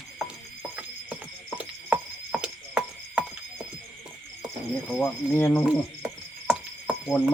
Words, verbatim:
นี่เขาว่าเมนูปน